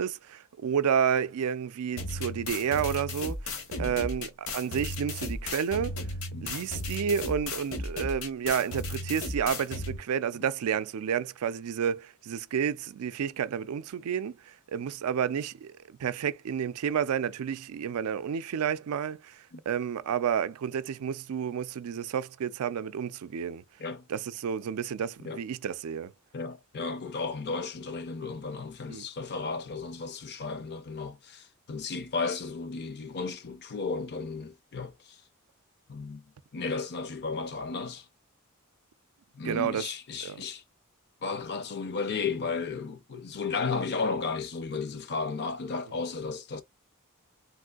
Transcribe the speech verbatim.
ist oder irgendwie zur D D R oder so. Ähm, an sich nimmst du die Quelle, liest die und, und ähm, ja, interpretierst die, arbeitest mit Quellen, also das lernst du. Du lernst quasi diese, diese Skills, die Fähigkeit damit umzugehen, äh, musst aber nicht perfekt in dem Thema sein, natürlich irgendwann an der Uni vielleicht mal, ähm, aber grundsätzlich musst du, musst du diese Soft Skills haben, damit umzugehen. Ja, Das ist so, so ein bisschen das, ja, wie ich das sehe. ja. Ja, gut, auch im Deutschunterricht, wenn du irgendwann Mhm. anfängst, Referat oder sonst was zu schreiben, ne, genau. Im Prinzip weißt du so die, die Grundstruktur und dann, ja. ähm, Nee, das ist natürlich bei Mathe anders. Hm, Genau das, Ich, ich, ja. ich war gerade so am Überlegen, weil so lange habe ich auch noch gar nicht so über diese Frage nachgedacht, außer dass, dass